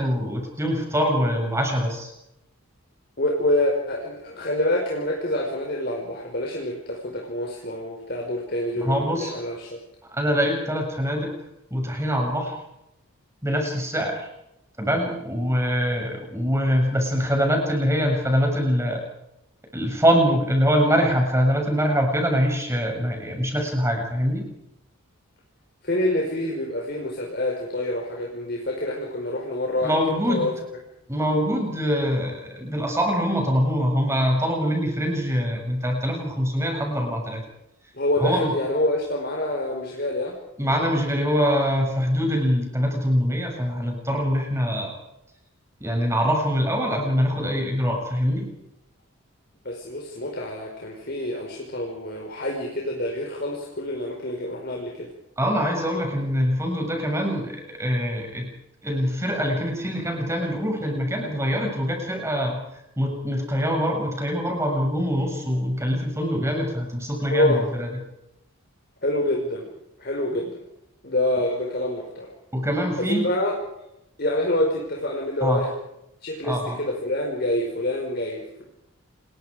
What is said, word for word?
وتديهم فطار وعشاء بس. وخلي بالك انا مركز على الفنادق اللي على البحر، بلاش اللي بتاخدك مواصلة وبتاع دور تاني، دول هو مش على بص، الشط. انا لقيت ثلاث فنادق متاحين على البحر بنفس السعر، تمام. و... و... بس الخدمات اللي هي الخدمات ال- الفن اللي هو المرحة، خدمات المرحة وكده ماهيش ما- مش نفس الحاجة، فاهمني؟ فين اللي فيه بيبقى فيه مسابقات وطايرة وحاجات من دي؟ فاكر احنا كنا رحنا مرة واحد كان موجود طيارات هناك. موجود آه، بالاسعار اللي هم طلبوها. هم طلبوا مني فرنج آه، من ثلاثة آلاف وخمسمية لحد أربعة آلاف. هو داخل هو يعني، هو قشطة معانا مش غالي ها؟ معانا مش غالي، هو في حدود ال ثلاثة آلاف وثمانمية، فهنضطر ان احنا يعني نعرفهم الاول قبل ما ناخد اي اجراء، فاهمني؟ بس بص متعة، كان في أنشطة و- وحي كده، ده غير خالص كل الأماكن اللي رحناها قبل كده. اه، انا عايز اقول لك ان الفندق ده كمان آه، الفرقه اللي كانت فيه اللي كانت بتعمل روح للمكان اتغيرت، وجت فرقه مت- متقيمه بر- متقيمه باربع نجوم ونص، وكلفت الفندق جامد، فاتبسطنا جامد اه، الفرقه دي. حلو جدا، حلو جدا. ده ده كلام محترم. وكمان عايزين في بقى، يعني احنا دلوقتي اتفقنا من اللي اه هو ايه، تشيك اه ليست كده، اه فلان جاي فلان جاي.